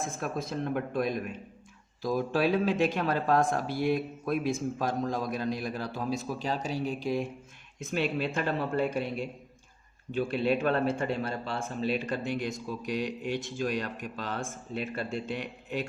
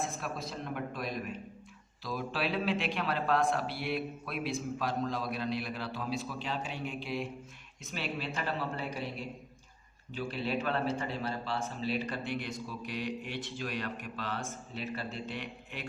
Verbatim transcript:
इसका question number twelve है। तो ट्वेल्व में देखिए हमारे पास अब ये कोई भी इसमें फार्मूला वगैरह नहीं लग रहा, तो हम इसको क्या करेंगे कि इसमें एक मेथड हम अप्लाई करेंगे जो कि लेट वाला मेथड है हमारे पास। हम लेट कर देंगे इसको कि एच जो है आपके पास लेट कर देते हैं